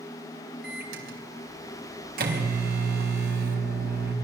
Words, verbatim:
(no speech)